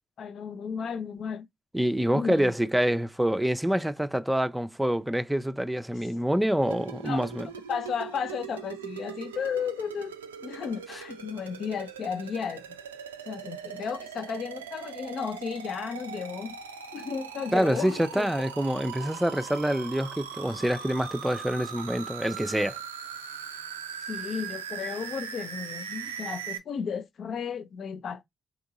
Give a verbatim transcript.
Ay, no, muy mal, muy mal. Y, y vos qué harías Mm, si caes de fuego. Y encima ya estás tatuada con fuego. ¿Crees que eso te haría semi-inmune o No, más o menos? paso, a- paso desapercibido, así. tu, tu, tu. No, mentira, ¿qué haría? O sea, se- veo que está cayendo un trago y dije, no, sí, ya nos llevó. Nos Claro, sí, llevó. ya está. Es como empezás a rezarle al Dios que consideras que más te puede ayudar en ese momento, el que sea. Sí, yo creo porque mm, ya te cuides, re, re,